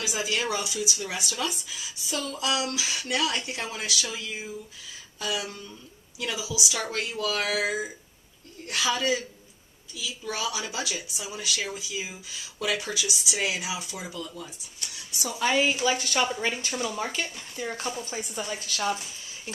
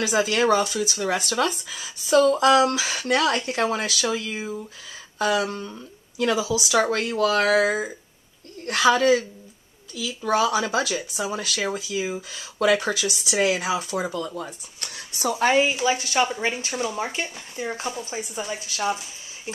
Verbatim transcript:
Zadie, raw foods for the rest of us. So um, now I think I want to show you, um, you know, the whole start where you are, how to eat raw on a budget. So I want to share with you what I purchased today and how affordable it was. So I like to shop at Reading Terminal Market. There are a couple places I like to shop.